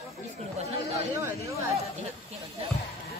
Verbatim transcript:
Ini